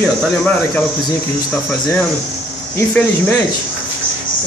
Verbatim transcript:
Tá lembrado daquela cozinha que a gente está fazendo? Infelizmente,